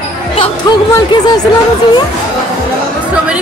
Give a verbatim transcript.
कब थोक माल के हिसाब से लाना चाहिए? स्ट्रॉबेरी